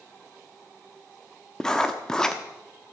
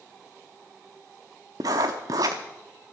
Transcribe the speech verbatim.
(no speech)